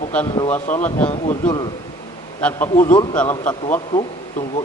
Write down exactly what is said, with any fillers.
bukan dua sholat yang uzur tanpa uzur dalam satu waktu, tunggu